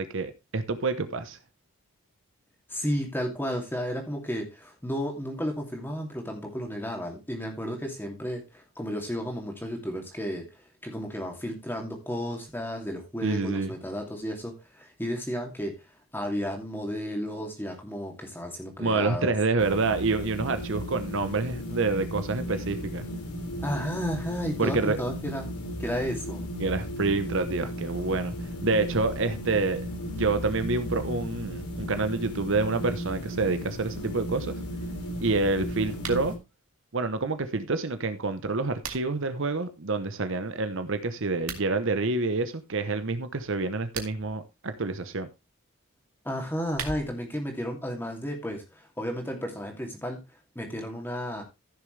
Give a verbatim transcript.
de que esto puede que pase. Sí, tal cual, o sea, era como que no, nunca lo confirmaban, pero tampoco lo negaban. Y me acuerdo que siempre, como yo sigo como muchos youtubers que, que como que van filtrando cosas del Sí, sí, juego, los sí. metadatos y eso, y decían que habían modelos ya como que estaban siendo Modelos tres creados. D, ¿verdad? Y, y unos archivos con nombres de, de cosas específicas. Ajá, ajá, y todos Porque re- apuntaban que era, que era eso. Era Spring Dios, qué bueno. De hecho, este, yo también vi un, pro- un, un canal de YouTube de una persona que se dedica a hacer ese tipo de cosas. Y él filtró, bueno, no como que filtró, sino que encontró los archivos del juego donde salían el nombre que sí de Gerald de Rivia y eso, que es el mismo que se viene en este mismo actualización. Ajá, ajá, y también que metieron, además de, pues, obviamente el personaje principal, metieron una